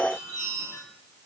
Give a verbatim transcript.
(no speech)